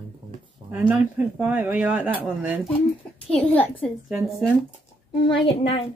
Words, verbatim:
nine point five. Uh, nine point five. Oh, you like that one then? He likes it. Jensen? I get nine.